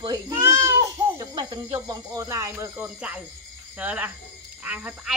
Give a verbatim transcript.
bì chụp bài từng vô bông ô này mời con chạy nữa là ăn hết